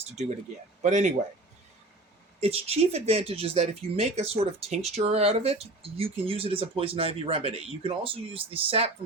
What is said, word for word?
to do it again. But anyway, its chief advantage is that if you make a sort of tincture out of it, you can use it as a poison ivy remedy. You can also use the sap from